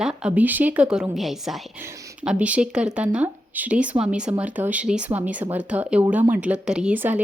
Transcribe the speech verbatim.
आता अभिषेक करून घ्यायचा आहे. अभिषेक करताना श्री स्वामी समर्थ श्री स्वामी समर्थ एवढं म्हटलं तरीही चालेल.